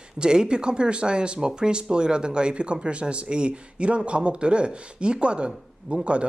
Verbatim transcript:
이제 에이피 컴퓨터 사이언스 뭐 프린시플이라든가 에이피 컴퓨터 사이언스 A 이런 과목들을 이과든 문과든